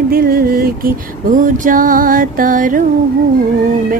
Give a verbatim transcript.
दिल की बुझाता रहूं मैं,